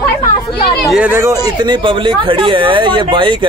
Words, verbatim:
ये देखो इतनी पब्लिक खड़ी है, ये बाइक है।